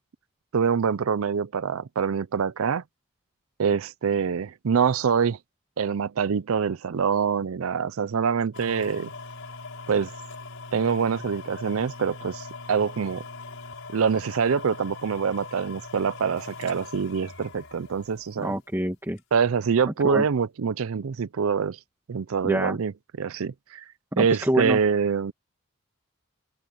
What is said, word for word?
tuve un buen promedio para, para venir para acá. Este, no soy el matadito del salón ni nada, o sea, solamente, pues, tengo buenas calificaciones, pero pues hago como lo necesario, pero tampoco me voy a matar en la escuela para sacar así diez perfecto. Entonces, o sea, Ok, ok. sabes, así yo Ah, qué pude, bueno. mu- mucha gente sí pudo haber entrado Ya. igual y, y así. Ah, pues qué bueno. Este,